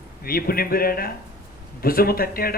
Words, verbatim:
వీపు నింపిరాడా? భుజము తట్టాడా?